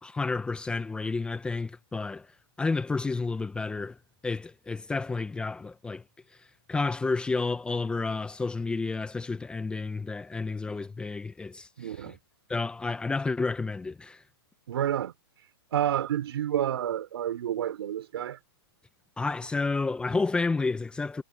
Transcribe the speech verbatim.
one hundred percent rating, I think, but I think the first season was a little bit better. It it's definitely got like controversial all over uh, social media, especially with the ending. The endings are always big. It's yeah. so I, I definitely recommend it. Right on. Uh, did you uh, are you a White Lotus guy? I so my whole family is except for